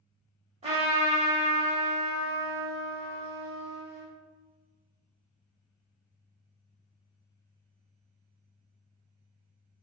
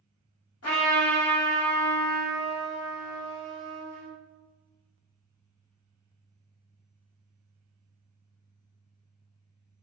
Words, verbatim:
(no speech)